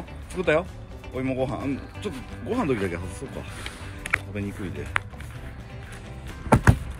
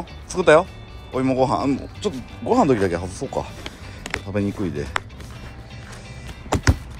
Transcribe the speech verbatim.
作ったよ。お芋ご飯。ちょっとご飯の時だけ外そうか。食べにくいで。